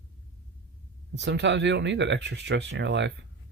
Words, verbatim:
And sometimes you don't need that extra stress in your life.